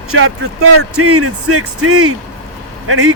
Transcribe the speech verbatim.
chapter thirteen and sixteen. And he